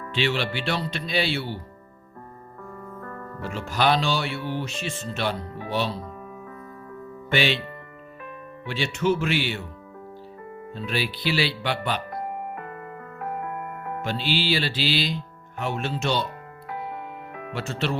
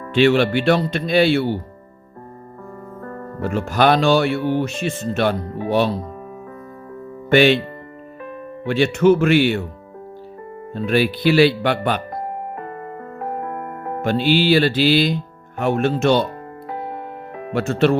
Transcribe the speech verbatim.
Dewa bidong teng e yu berlepano yu shisendon uong pe wadia tu beriu Henry kilej bak bak pan i yeladi hau lengdo batu